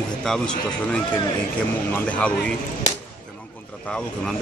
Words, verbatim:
Hemos estado en situaciones en que, en que hemos, no han dejado ir, que no han contratado, que no han